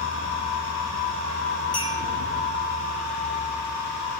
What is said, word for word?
(no speech)